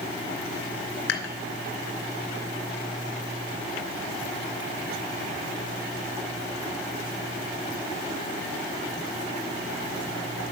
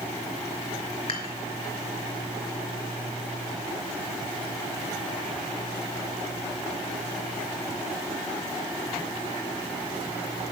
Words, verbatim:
(no speech)